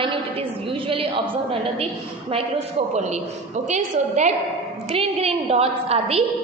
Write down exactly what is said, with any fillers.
minute, it is usually observed under the microscope only. Okay, so that green green dots are the